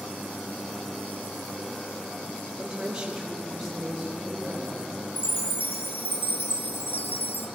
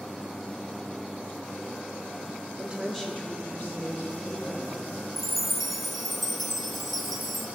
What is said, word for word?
Sometimes she